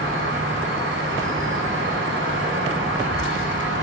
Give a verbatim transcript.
(no speech)